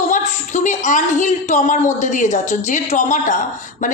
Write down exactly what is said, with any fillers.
তোমার তুমি আনহিল ট্রমার মধ্যে দিয়ে যাচ্ছ, যে ট্রমাটা মানে